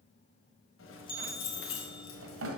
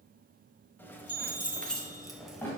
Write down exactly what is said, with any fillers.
(no speech)